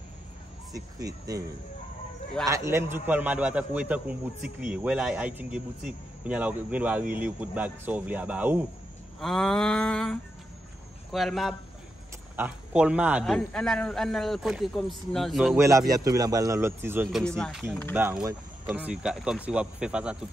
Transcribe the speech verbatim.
Secrétaire. L'aime du quoi le madou attaque ou est en boutique lié. Ouais là Haïti une boutique. On y a là on doit relé pour de bag sauve là bas où. Ah. Colma. Ah, Colmado. On a on a côté comme si non. Non, ouais la vie a tombé dans l'autre zone comme si qui bas ouais comme si comme si on fait face à tout